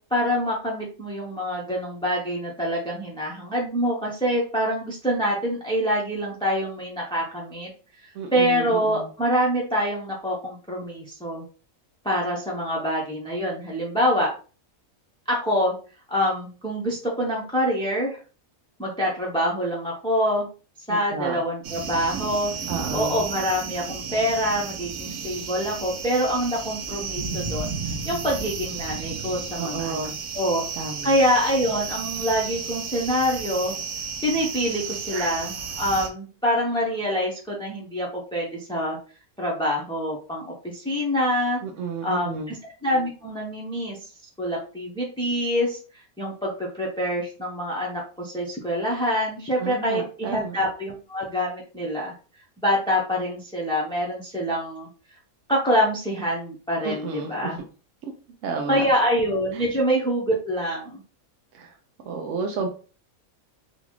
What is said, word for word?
Para makamit mo yung mga gano'ng bagay na talagang hinahangad mo kasi parang gusto natin ay lagi lang tayong may nakakamit, Mm, pero mm. marami tayong nakokompromiso para sa mga bagay na yun. Halimbawa, ako, um, kung gusto ko ng career, magtatrabaho lang ako Mm, sa ah. dalawang trabaho. Oo, Oo. marami akong pera, magiging stable ako, pero ang nakompromiso dun yung pagiging nanay ko sa mga anak Oo, ko. tama. Kaya ayun, ang lagi kong senaryo, pinipili ko sila. Um, parang na-realize ko na hindi ako puwede sa trabaho pang-opisina, Mm, um, kasi mm. ang dami kong nami-miss, school activities, yung pagpe-prepares ng mga anak ko sa eskuwelahan. Siyempre Tama, kahit tama. ihanda ko yung mga gamit nila, bata pa rin sila, meron silang ka-clumsy-han pa rin, 'di Mm. ba? O Tama. kaya ayun, medyo may hugot lang. Oo, sob